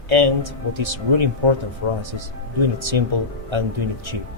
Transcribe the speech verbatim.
And what is really important for us is doing it simple and doing it cheap.